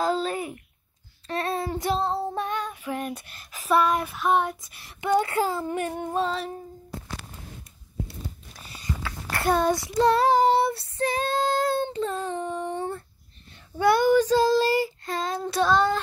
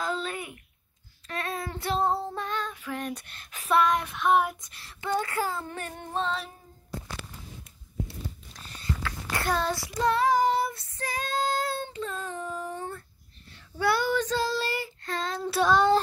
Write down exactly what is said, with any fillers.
Ali and all my friends, five hearts becoming one. 'Cause love's in bloom, Rosalie and all